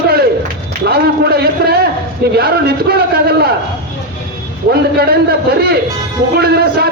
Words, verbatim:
ನಾವು ಕೂಡ ಇದ್ರೆ ನೀವ್ ಯಾರು ನಿಂತ್ಕೊಳ್ಳಕ್ಕಾಗಲ್ಲ. ಒಂದ್ ಕಡೆಯಿಂದ ಬರೀ ಉಗುಳಿದ್ರೆ ಸಾಕು.